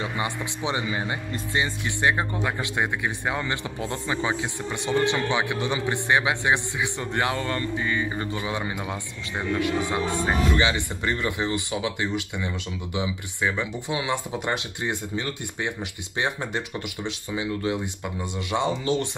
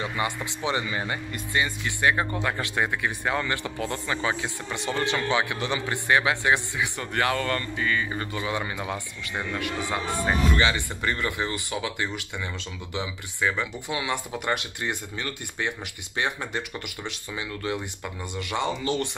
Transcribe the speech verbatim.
од настап според мене, и сценски секако, така што ете ќе ви се јавам нешто подоцна кога ќе се пресобличам, кога ќе дојдам при себе. Сега се сега се одјавувам и ви благодарам и на вас уште еднаш за се. Другари, се прибрав еве у собата и уште не можам да дојдам при себе. Буквално настапот траеше триесет минути, испеевме што испеевме, дечкото што беше со мене у дуел испадна за жал. Многу